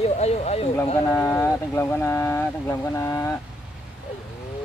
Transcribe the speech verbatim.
Ayo, ayo, ayo. Tenggelamkan nak, tenggelamkan nak, tenggelamkan nak.